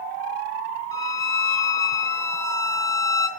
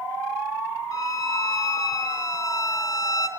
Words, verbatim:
(no speech)